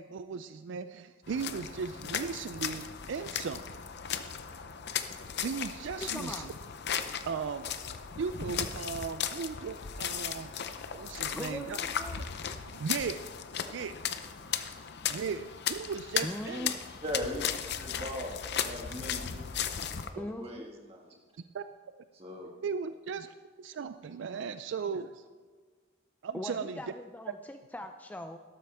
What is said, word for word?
what was his name? He was just recently in something. He was just come on. Um, you know, um, who, uh, what's his name? Yeah, yeah, yeah. He was just mm-hmm. in. Yeah, he was just mm-hmm. So he was just something, man. So I'm well, telling you, he got his own TikTok show.